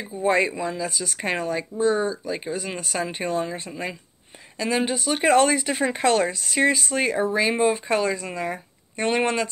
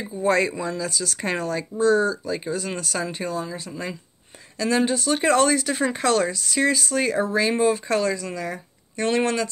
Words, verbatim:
white one that's just kind of like, like it was in the sun too long or something. And then just look at all these different colors. Seriously, a rainbow of colors in there. The only one that's